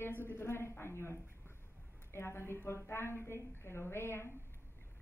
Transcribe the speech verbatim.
Tienen subtítulos en español. Es bastante importante que lo vean.